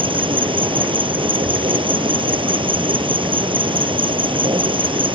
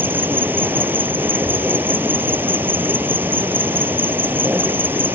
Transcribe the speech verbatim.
(no speech)